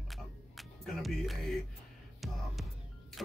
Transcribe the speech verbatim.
uh, going to be a um,